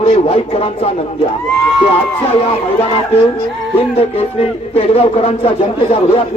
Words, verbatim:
वाईकरांचा नंद्या ते आजच्या या मैदानातील हिंद केसरी पेडगावकरांच्या जनतेच्या हृदयात